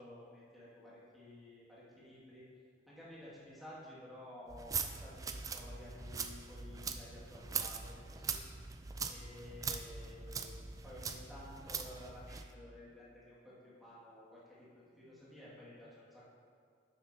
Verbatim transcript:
Mettere parecchi parecchi libri. Anche a me piacciono i saggi, però saggi di storia, di politica, di attualità, così. E poi ogni tanto veramente dovrei riprendermi un po' in più mano qualche libro di filosofia e poi mi piace un sacco